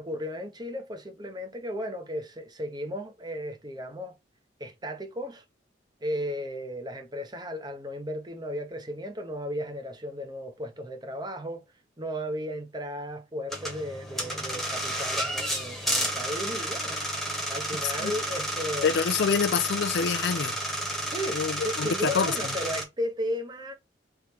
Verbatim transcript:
ocurrió en Chile fue simplemente que, bueno, que se- seguimos, eh, digamos, estáticos. Eh, las empresas al, al no invertir no había crecimiento, no había generación de nuevos puestos de trabajo, no había entradas fuertes de, de- de capitales en, en- en el país. Y bueno, al final, este, Pero eso viene pasando hace diez años, sí, sí, sí, sí, bueno, dos mil catorce. pero este tema